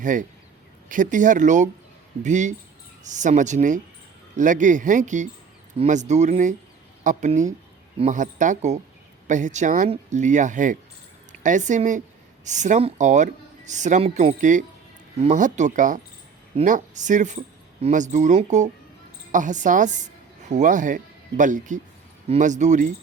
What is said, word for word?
है। खेतिहर लोग भी समझने लगे हैं कि मज़दूर ने अपनी महत्ता को पहचान लिया है। ऐसे में श्रम और श्रमिकों के महत्व का न सिर्फ मज़दूरों को एहसास हुआ है, बल्कि मज़दूरी